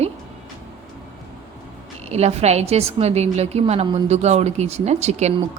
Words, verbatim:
ఇలా ఫ్రై చేసుకున్న దీంట్లోకి మనం ముందుగా ఉడికించిన చికెన్ ముక్క